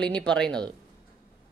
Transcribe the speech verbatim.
ഇനി പറയുന്നത്